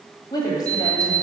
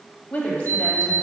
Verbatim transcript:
Withers and